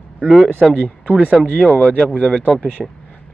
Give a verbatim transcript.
le samedi. Tous les samedis, on va dire que vous avez le temps de pêcher.